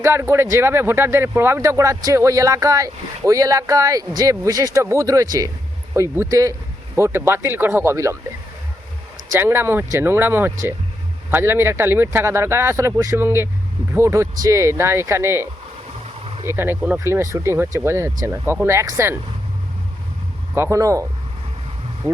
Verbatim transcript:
Guard করে যেভাবে ভোটারদের প্রভাবিত করাচ্ছে, ওই এলাকায় ওই এলাকায় যে বিশিষ্ট বুথ রয়েছে ওই বুথে ভোট বাতিল করা হোক অবিলম্বে। চ্যাংড়ামো হচ্ছে, নোংরামো হচ্ছে, ফাজলামির একটা লিমিট থাকা দরকার। আসলে পশ্চিমবঙ্গে ভোট হচ্ছে না, এখানে এখানে কোনো ফিল্মের শুটিং হচ্ছে বোঝা যাচ্ছে না। কখনো অ্যাকশান, কখনো